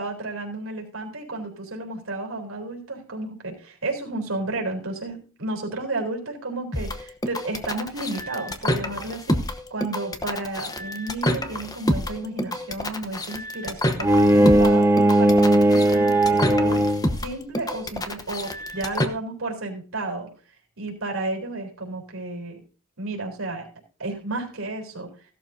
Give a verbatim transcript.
estaba tragando un elefante y cuando tú se lo mostrabas a un adulto es como que eso es un sombrero. Entonces nosotros de adultos es como que te- estamos limitados, por llamarlo así, cuando para un niño tiene como esa imaginación o esa inspiración simple o, simple, o ya lo damos por sentado. Y para ellos es como que, mira, o sea, es más que eso.